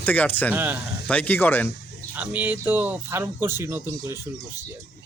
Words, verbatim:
থেকে আসছেন ভাই, কি করেন? আমি এই তো ফার্ম করছি, নতুন করে শুরু করছি আর কি।